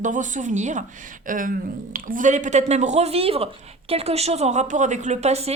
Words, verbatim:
dans vos souvenirs. Euh, vous allez peut-être même revivre quelque chose en rapport avec le passé.